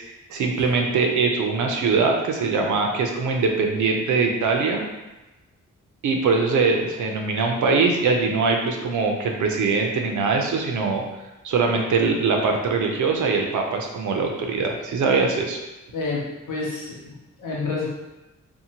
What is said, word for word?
simplemente eso, una ciudad que se llama, que es como independiente de Italia y por eso se, se denomina un país y allí no hay pues como que el presidente ni nada de esto, sino solamente el- la parte religiosa y el papa es como la autoridad. ¿Sí sabías eso? Eh, pues en